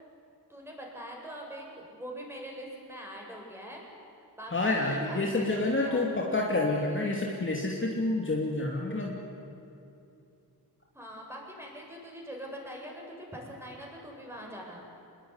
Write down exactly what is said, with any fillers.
तूने बताया तो अब एक वो भी मेरे लिस्ट में ऐड हो गया है। हाँ बाकी यार, ये सब जगह ना तो पक्का ट्रैवल करना, ये सब प्लेसेस पे तू जरूर जाना मतलब। हाँ, बाकी मैंने जो तुझे जगह बताई है, अगर तुझे पसंद आई ना तो तू भी वहां जाना।